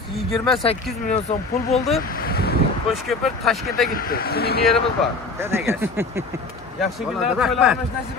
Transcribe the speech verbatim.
yigirma sakkiz million so'm pul bo'ldi. Qo'shko'pir Toshkentga ketdi. Sizning yerimiz bor. Yaxshi kunlar, to'ylarimiz nasib